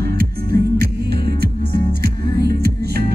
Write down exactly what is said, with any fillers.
(no speech)